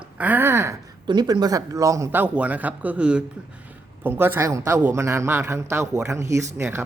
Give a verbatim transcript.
อ่าตัวนี้เป็นบริษัทรองของเต้าหัวนะครับก็คือผมก็ใช้ของเต้าหัวมานานมากทั้งเต้าหัวทั้งฮิสเนี่ยครับ